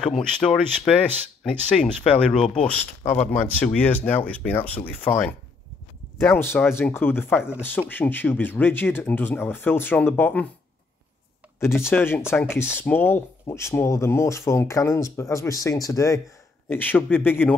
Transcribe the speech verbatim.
got much storage space, and it seems fairly robust. I've had mine two years now, it's been absolutely fine. Downsides include the fact that the suction tube is rigid and doesn't have a filter on the bottom. The detergent tank is small, much smaller than most foam cannons, but as we've seen today, it should be big enough